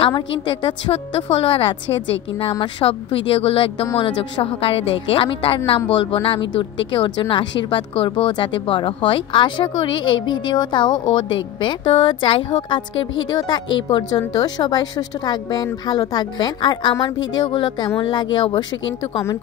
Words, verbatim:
আমার কিন্তু একটা ছোট্ট ফলোয়ার আছে যে কিনা আমার সব ভিডিওগুলো একদম মনোযোগ সহকারে দেখে। আমি তার নাম বলবো না, আমি দূর থেকে ওর জন্য আশীর্বাদ করব যাতে বড় হয়। আশা করি এই ভিডিওটাও ও দেখবে। তো যাই হোক, আজকের ভিডিওটা এই পর্যন্ত। সবাই সুস্থ থাকবেন, ভালো থাকবেন, আর আমার ভিডিওগুলো কেমন লাগে অবশ্যই কিন্তু কমেন্ট